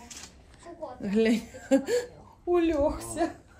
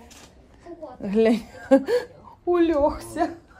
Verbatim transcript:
Глянь, улегся.